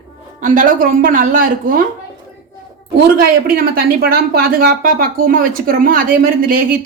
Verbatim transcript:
அந்த அளவுக்கு ரொம்ப நல்லா இருக்கும். ஊறுகாய் எப்படி நம்ம தண்ணி படாமல் பாதுகாப்பாக பக்குவமாக வச்சுக்கிறோமோ அதே மாதிரி இந்த லேகியத்தை